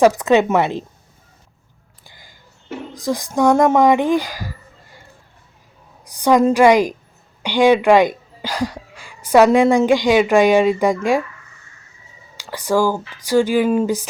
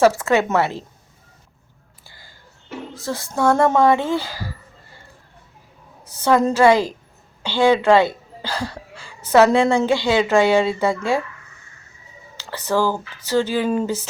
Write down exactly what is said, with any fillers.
Subscribe ಮಾಡಿ. So ಸ್ನಾನ ಮಾಡಿ ಸನ್ ಡ್ರೈ ಹೇರ್ ಡ್ರೈ ಸನ್ನೆ ನನಗೆ ಹೇರ್ ಡ್ರೈಯರ್ ಇದ್ದಂಗೆ. ಸೊ ಸೂರ್ಯನ ಬಿಸಿಲು